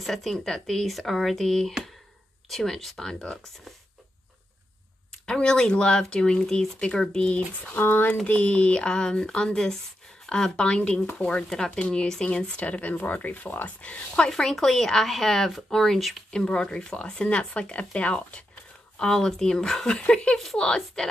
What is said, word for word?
I think that these are the two inch spine books. I really love doing these bigger beads on the um, on this uh, binding cord that I've been using instead of embroidery floss. Quite frankly, I have orange embroidery floss, and that's like about all of the embroidery floss that